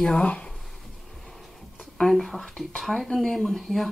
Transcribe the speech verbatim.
Ja, einfach die Teile nehmen und hier